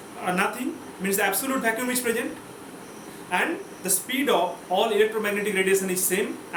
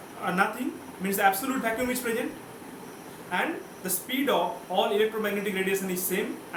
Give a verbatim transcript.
uh, nothing, means absolute vacuum is present, and the speed of all electromagnetic radiation is same.